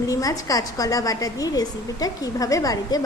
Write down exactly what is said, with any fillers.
চিংড়ি মাছ কাঁচকলা বাটা দিয়ে রেসিপিটা কিভাবে বাড়িতে